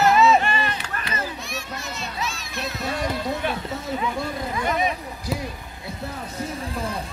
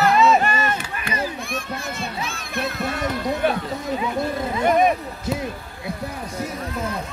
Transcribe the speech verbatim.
¿Qué está haciendo?